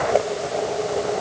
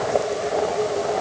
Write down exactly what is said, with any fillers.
(no speech)